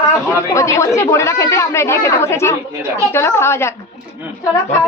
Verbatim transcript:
ওদিকে হচ্ছে বোনেরা খেতে, আমরা এদিকে খেতে বসেছি। চলো খাওয়া যাক, চলো খাওয়া